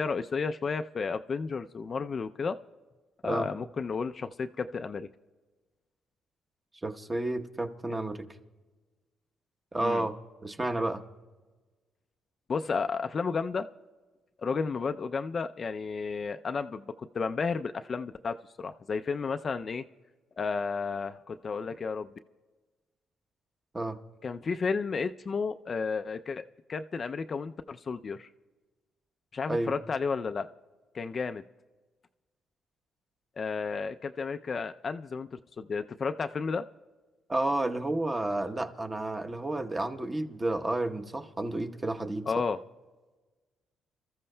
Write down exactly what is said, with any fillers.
رئيسيه شويه في افنجرز ومارفل وكده. آه اه ممكن نقول شخصيه كابتن امريكا. شخصية كابتن أمريكا. امم اه اشمعنى بقى؟ بص، آه، افلامه جامده، راجل مبادئه جامده يعني. انا ب... ب- كنت بنبهر بالافلام بتاعته الصراحه، زي فيلم مثلا ايه، آه كنت هقول لك إيه يا ربي. اه كان في فيلم اسمه آه ك... كابتن امريكا وينتر سولدير. مش عارف اتفرجت أيوه. عليه ولا لا. كان جامد. آه كابتن امريكا اند ذا وينتر سولدير، اتفرجت على الفيلم ده؟ اه اللي هو، لأ أنا اللي هو عنده إيد ايرون، صح؟ عنده إيد كده حديد، صح؟ اه